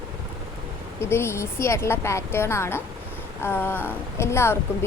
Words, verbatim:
ഇതൊരു ഈസി ആയിട്ടുള്ള പാറ്റേൺ ആണ്, എല്ലാവർക്കും